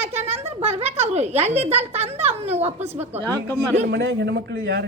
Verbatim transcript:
ಯಾಕಂದ್ರೆ ಬರ್ಬೇಕು ಅವ್ರು ಎಲ್ಲಿದ್ದಲ್ಲಿ ತಂದು ಅವ್ನ ವಾಪಸ್ಬೇಕು. ಮನೆಯಾಗ ಹೆಣ್ಮಕ್ಳು ಯಾರು